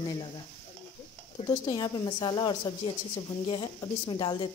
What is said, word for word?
लगा। तो दोस्तों यहाँ पे मसाला और सब्ज़ी अच्छे से भुन गया है। अब इसमें डाल देते